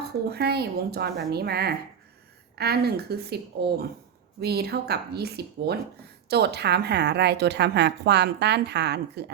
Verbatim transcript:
ครูให้วงจรแบบนี้มา อาร์ หนึ่ง คือสิบโอห์ม V เท่ากับยี่สิบโวลต์โจทย์ถามหาอะไรโจทย์ถามหาความต้านทานคือ